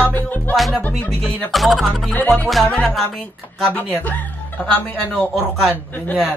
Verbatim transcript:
aming upuan na bumibigay na po. Ang inupuan po namin ang aming kabinet. Ang aming ano, orokan. Ganyan.